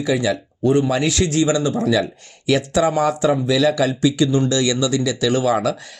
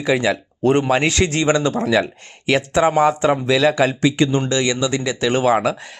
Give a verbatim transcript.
കഴിഞ്ഞാൽ ഒരു മനുഷ്യജീവൻ എന്ന് പറഞ്ഞാൽ എത്രമാത്രം വില കൽപ്പിക്കുന്നുണ്ട് എന്നതിൻ്റെ തെളിവാണ്